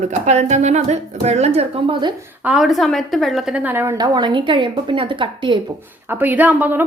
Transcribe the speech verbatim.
കൊടുക്കുക. അപ്പോൾ അതെന്താന്ന് പറഞ്ഞാൽ അത് വെള്ളം ചേർക്കുമ്പോൾ അത് ആ ഒരു സമയത്ത് വെള്ളത്തിൻ്റെ നനവുണ്ടാവും, ഉണങ്ങിക്കഴിയുമ്പോൾ പിന്നെ അത് കട്ടിയായി പോകും. അപ്പോൾ ഇതാകുമ്പോൾ എന്ന് പറഞ്ഞാൽ